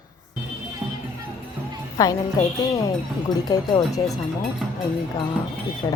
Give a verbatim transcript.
ఫైనల్గా అయితే గుడికి అయితే వచ్చేసాము. ఇంకా ఇక్కడ